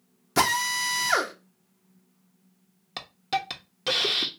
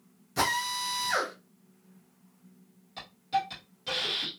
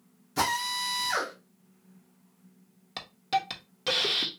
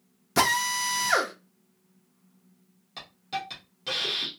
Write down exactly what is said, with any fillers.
(no speech)